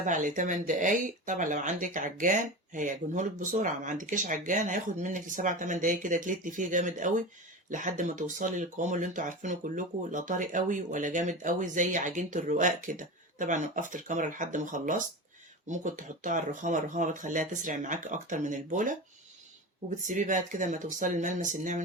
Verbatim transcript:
سبع لتمن دقايق. طبعا لو عندك عجان هيعجنهولك بسرعة، ما عندكيش عجان هياخد منك سبع تمن دقايق كده تلتي فيه جامد قوي لحد ما توصلي للقوام اللي انتوا عارفينه كلكم، لا طري قوي ولا جامد قوي زي عجينة الرقاق كده. طبعا وقفت الكاميرا لحد ما خلصت، وممكن تحطها على الرخامة، الرخامة بتخليها تسرع معاكي اكتر من البولة، وبتسيبيه بقى كده ما توصلي لملمس الناعم